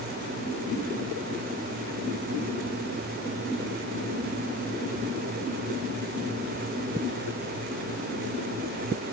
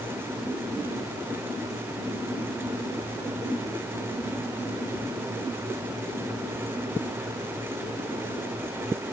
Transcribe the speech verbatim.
(no speech)